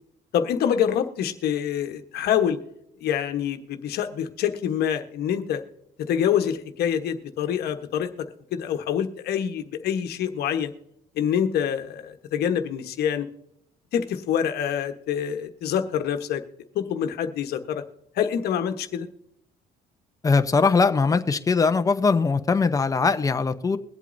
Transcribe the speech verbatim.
طب أنت ما جرّبتش ت تحاول يعني ب بش بشكلٍ ما إن أنت تتجاوز الحكاية ديّة بطريقة بطريقتك أو كده، أو حاولت أي بأي شيء معيّن إن أنت تتجنب النسيان، تكتب في ورقة، ت تذكّر نَفْسك، تطلب من حد يذكّرك، هل أنت ما عملتش كده؟ آآ بصراحة لأ، ما عملتش كده، أنا بافضل مُعتمد على عقلي على طول.